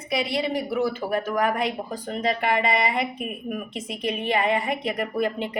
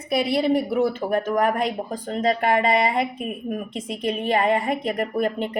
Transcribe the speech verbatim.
Career में growth होगा। तो वाह भाई, बहुत सुंदर कार्ड आया है कि किसी के लिए आया है कि अगर कोई अपने